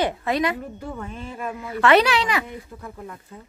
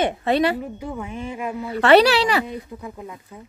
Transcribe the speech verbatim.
हैन लुद्धो भएर म यस्तो खालको लाग्छ